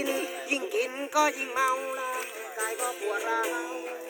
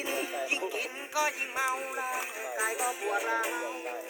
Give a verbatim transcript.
ยิ่งกินก็ยิ่งเมาร่างกายก็ปวดร้าว